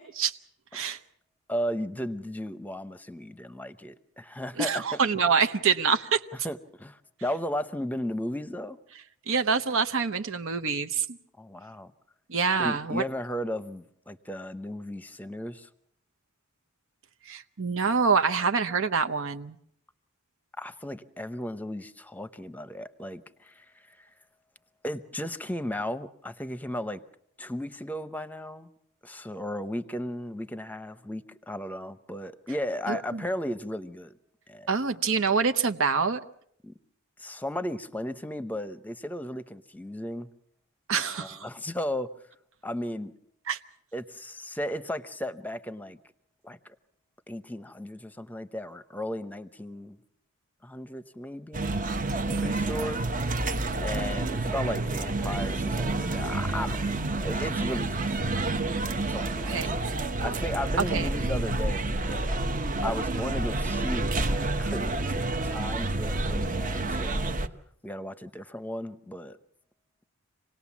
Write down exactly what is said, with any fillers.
Uh, did did you well, I'm assuming you didn't like it. No, no, I did not. That was the last time you've been in the movies, though? Yeah, that was the last time I've been to the movies. Oh, wow. So you, Yeah. you What? haven't heard of like the new movie Sinners? No, I haven't heard of that one. I feel like everyone's always talking about it. Like it just came out. I think it came out like two weeks ago by now, so or a week and week and a half, week. I don't know, but yeah, I, apparently it's really good. And Oh, do you know what it's about? somebody explained it to me, but they said it was really confusing. Uh, so, I mean, it's set. It's like set back in like like eighteen hundreds or something like that, or early nineteen hundreds maybe. I'm pretty sure. And it's about like vampires. And stuff like that. I, I don't know. It, it's really. Okay. I think I've been in the Okay. movies the other day. I was going to go see it. I couldn't get time to- We gotta watch a different one, but